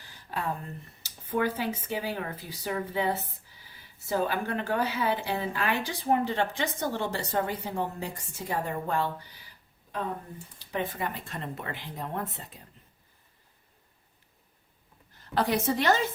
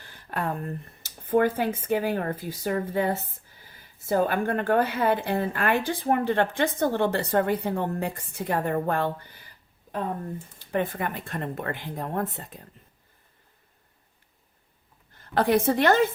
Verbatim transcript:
um, for Thanksgiving, or if you serve this. So I'm going to go ahead, and I just warmed it up just a little bit so everything will mix together well. Um, but I forgot my cutting board. Hang on one second. Okay, so the other